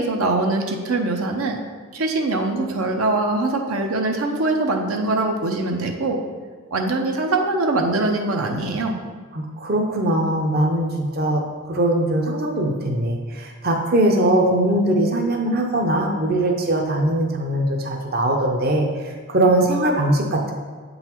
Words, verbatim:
에서 나오는 깃털 묘사는 최신 연구 결과와 화석 발견을 참고해서 만든 거라고 보시면 되고 완전히 상상만으로 만들어진 건 아니에요. 아, 그렇구나. 나는 진짜 그런 줄 상상도 못했네. 다큐에서 공룡들이 사냥을 하거나 무리를 지어 다니는 장면도 자주 나오던데, 그런 생활 방식 같은